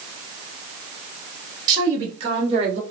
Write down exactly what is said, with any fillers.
Show you become very